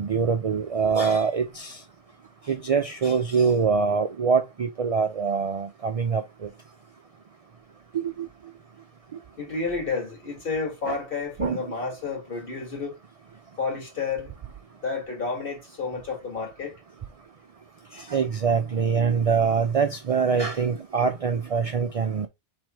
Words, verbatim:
durable. Uh, it's it just shows you uh, what people are uh, coming up with. It really does. It's a far cry from the mass produced polyester that dominates so much of the market. Exactly, and uh, that's where I think art and fashion can